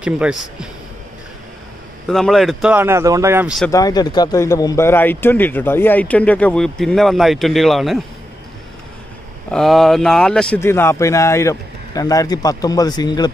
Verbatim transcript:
Kim price ഇത് നമ്മൾ എടുത്തതാണ്, അതുകൊണ്ടാണ് ഞാൻ വിശദമായിട്ട് എടുക്കാത്തതിൻ്റെ മുമ്പ്. ഒരു ഐ ട്വൻറ്റി ഇട്ടോ, ഈ ഐ ട്വൻറ്റി ഒക്കെ പിന്നെ വന്ന ഐ ട്വൻറ്റികളാണ്. നാല് ലക്ഷത്തി നാൽപ്പതിനായിരം രണ്ടായിരത്തി പത്തൊമ്പത് സിംഗിൾ